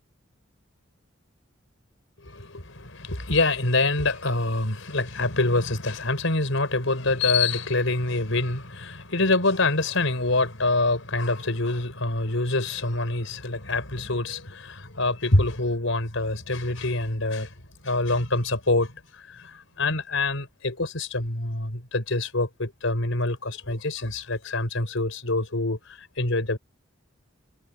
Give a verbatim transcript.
Yeah, in the end, um like Apple versus the Samsung is not about that uh, declaring a win. It is about the understanding what uh, kind of the use uh, users someone is. Like Apple suits uh, people who want uh, stability and uh, uh, long-term support, and an ecosystem uh, that just work with uh, minimal customizations. Like Samsung suits those who enjoy the